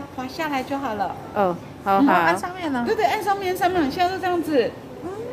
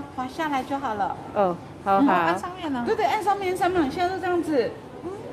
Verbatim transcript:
滑下来就好了。哦，好好。按上面呢？对对，按上面，上面现在都这样子。